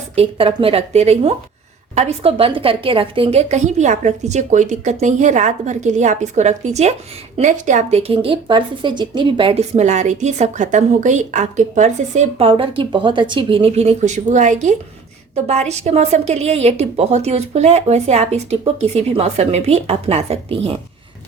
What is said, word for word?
एक तरफ में रख दे रही हूँ। अब इसको बंद करके रख देंगे, कहीं भी आप रख दीजिए, कोई दिक्कत नहीं है। रात भर के लिए आप इसको रख दीजिए। नेक्स्ट आप देखेंगे पर्स से जितनी भी बैड स्मेल आ रही थी सब खत्म हो गई। आपके पर्स से पाउडर की बहुत अच्छी भीनी भीनी खुशबू आएगी। तो बारिश के मौसम के लिए ये टिप बहुत यूजफुल है। वैसे आप इस टिप को किसी भी मौसम में भी अपना सकती हैं।